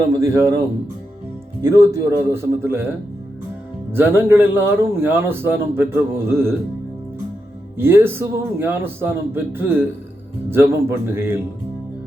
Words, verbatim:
அதிகாரம் இருபத்தி ஓராவது வசனத்தில், ஜனங்கள் எல்லாரும் ஞானஸ்தானம் பெற்றபோது இயேசுவும் ஞானஸ்தானம் பெற்று ஜெபம் பண்ணுகையில்